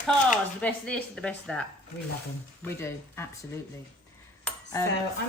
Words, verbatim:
cars, the best this, the best that. We love them. We do, absolutely. Um, so I'm